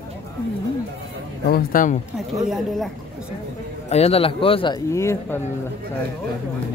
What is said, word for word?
¿Cómo estamos? Aquí ayudando las cosas. Ayudando las cosas y es para la...